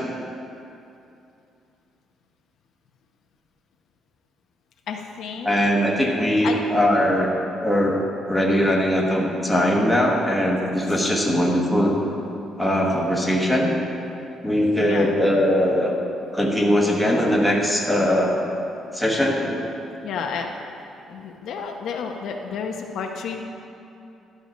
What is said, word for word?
I think And I think we I are are already running out of time now. And this was just a wonderful uh, conversation. We could yeah. uh, continue once again on the next uh, session. Yeah, I, there, there there there is a part three.